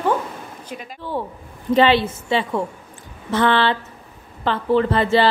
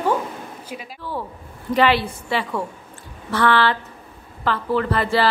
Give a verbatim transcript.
সেটা। তো গাইস দেখো, ভাত, পাঁপড় ভাজা,